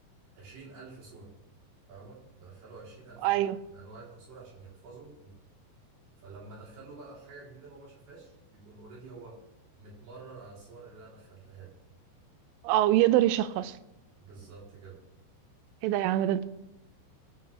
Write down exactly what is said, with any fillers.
عشرين ألف صورة، فاهمة؟ دخلوا عشرين ألف ايوه. أنواع التصوير عشان يحفظوا. فلما دخلوا بقى حاجة جديدة هو ما شافهاش، بيكون اوريدي هو متمرن على الصور اللي أنا دخلتها له. اه، ويقدر يشخص. بالظبط كده. ايه ده يا عم؟ ده